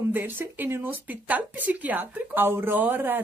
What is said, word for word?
esconderse en un hospital psiquiátrico. Aurora